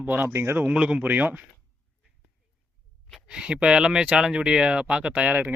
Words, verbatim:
போகிறோம் அப்படிங்கிறது உங்களுக்கும் புரியும். இப்போ எல்லாமே சேலஞ்ச் வீடியோ பார்க்க தயாராக இருங்க.